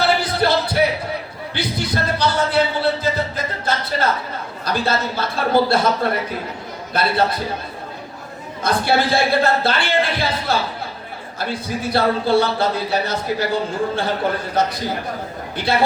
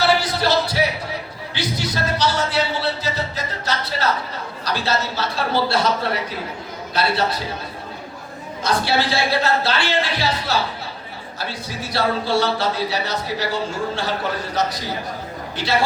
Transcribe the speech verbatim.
বৃষ্টি হচ্ছে, বৃষ্টির সাথে পাল্লা দিয়ে অ্যাম্বুলেন্স যেতে যেতে যাচ্ছে না। আমি দাদির মাথার মধ্যে হাতটা রেখে গাড়ি যাচ্ছে। আজকে আমি জায়গাটা দাঁড়িয়ে দেখে আসলাম, আমি স্মৃতিচারণ করলাম দাদির। জানি আজকে বেগম নুরুন্নাহার কলেজে যাচ্ছি। এটা